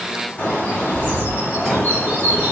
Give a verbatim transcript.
(no speech)